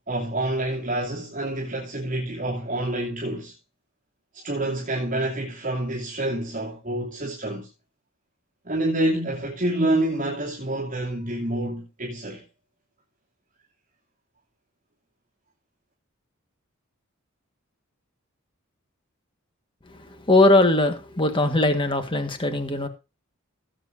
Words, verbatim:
of online classes and the flexibility of online tools. Students can benefit from the strengths of both systems. And in the end, effective learning matters more than the mode itself. Overall, uh, both online and offline studying, you know,